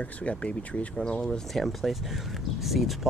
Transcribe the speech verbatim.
Because we got baby trees growing all over the damn place. Seeds